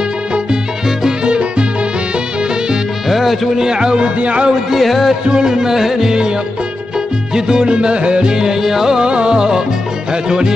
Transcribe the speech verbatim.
هاتوني عودي عودي هاتوا المهنية جدوا المهنية هاتوني